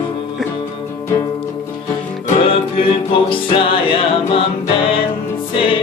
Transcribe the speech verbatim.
öpüp okşayamam ben seni.